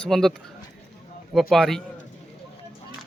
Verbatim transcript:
ਸੰਬੰਧਿਤ ਵਪਾਰੀ